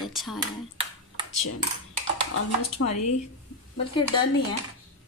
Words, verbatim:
अच्छा है। चलो ऑलमोस्ट हमारी बल्कि डन ही है,